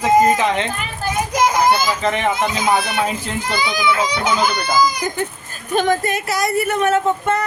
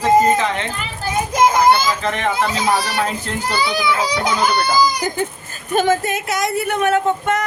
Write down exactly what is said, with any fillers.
Kit आहे अशा प्रकारे. आता मी माझं माइंड चेंज करतो, तुला डॉक्टर बनवतो बेटा. तर मग ते काय दिलं मला पप्पा?